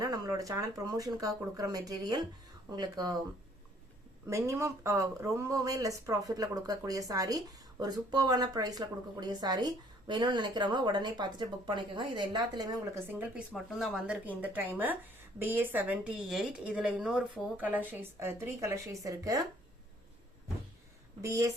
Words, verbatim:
நம்மளோட சேனல் ப்ரொமோஷனுக்காக கொடுக்குற மெட்டீரியல் உங்களுக்கு மினிமம் ரொம்பவே லெஸ் ப்ராஃபிட்ல கொடுக்கக்கூடிய சாரி, ஒரு சூப்பர்வான பிரைஸ்ல கொடுக்கக்கூடிய சாரி வேணும்னு நினைக்கிறவங்க உடனே பார்த்துட்டு புக் பண்ணிக்கோங்க. இது எல்லாத்துலயுமே உங்களுக்கு சிங்கிள் பீஸ் மட்டும் தான் வந்திருக்கு இந்த time. B A seventy eight இதுல இன்னொரு four colour shades three colour shades இருக்கு. B A